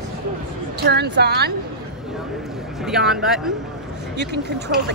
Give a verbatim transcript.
turns on the on button. You can control the